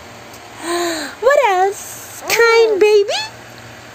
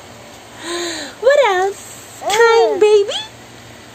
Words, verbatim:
What else? Crying baby?